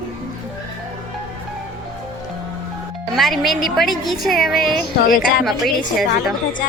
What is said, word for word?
મારી મહેંદી પડી ગઈ છે હવે એક હાથમાં પડી છે હજી તો